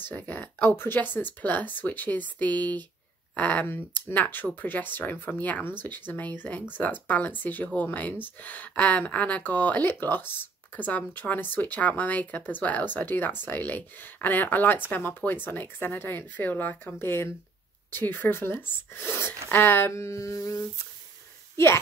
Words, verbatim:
did I get? Oh, Progessence Plus, which is the um, natural progesterone from yams, which is amazing. So that balances your hormones. Um, and I got a lip gloss, because I'm trying to switch out my makeup as well. So I do that slowly. And I, I like to spend my points on it, because then I don't feel like I'm being too frivolous. Um, yeah,